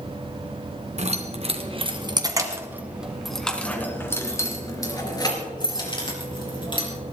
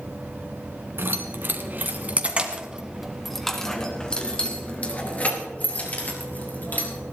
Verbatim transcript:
(no speech)